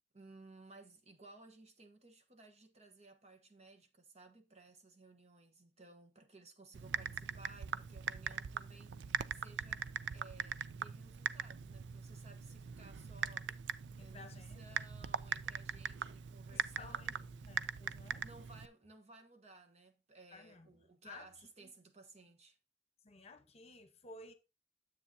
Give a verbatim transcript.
Hum, Mas igual a gente tem muita dificuldade de trazer a parte médica, sabe, para essas reuniões. Então, para que eles consigam participar e para que a reunião também seja é, dê resultados, né? Porque você sabe se ficar só é, Entre a gente, repetição entre a gente ali principalmente. conversando, É, uhum. não vai não vai mudar, né? Ah, É, não. o, o que é a Aqui, assistência do paciente. sim, aqui foi.